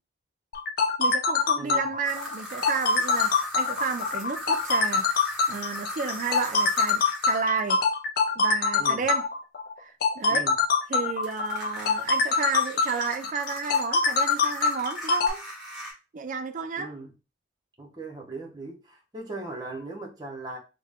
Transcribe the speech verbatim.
Mình sẽ không không đi lan man, mình sẽ pha, ví dụ như là anh sẽ pha một cái nước cốt trà, à, nó chia làm hai loại là trà trà lai và trà đen. Đấy, ừ. thì uh, anh sẽ pha trà lai anh pha ra hai món, trà đen anh pha hai món, đúng không? Nhẹ nhàng thế thôi nhá. Ừ. Ok, hợp lý hợp lý. Thế cho anh hỏi là nếu mà trà lai